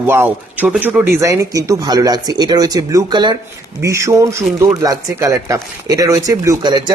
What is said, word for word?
Wow, ছোট ছোট ডিজাইনে কিন্তু ভালো লাগছে। এটা রয়েছে ব্লু কালার, ভীষণ সুন্দর লাগছে কালারটা। এটা রয়েছে ব্লু কালার।